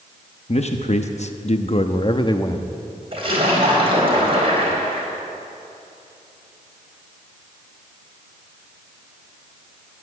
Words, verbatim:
Mission priests did good wherever they went.